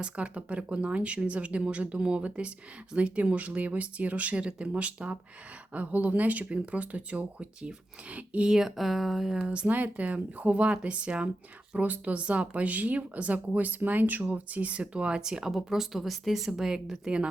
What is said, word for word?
Карта переконань, що він завжди може домовитись, знайти можливості, розширити масштаб. Головне, щоб він просто цього хотів. І, знаєте, ховатися просто за пажів, за когось меншого в цій ситуації, або просто вести себе як дитина.